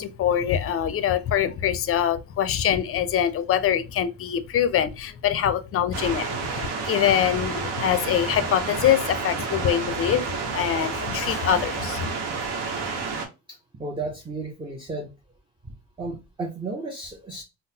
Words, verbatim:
important, uh, you know, important pers- uh, question isn't whether it can be proven, but how acknowledging it, even as a hypothesis, affects the way we live and treat others. Oh, that's beautifully said. Um, I've noticed